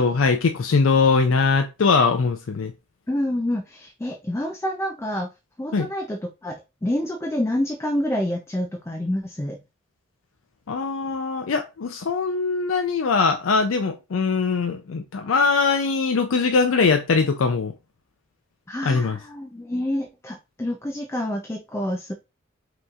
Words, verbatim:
はい、結構しんどいなとは思うんですよね。うんうん。え、岩尾さんなんか、フォーはい。トナイトとか連続で何時間ぐらいやっちゃうとかあります？ああ、いや、そんなには、あ、でも、うーん、たまにろくじかんぐらいやったりとかもあります。ああー、ね、た、ろくじかんは結構す。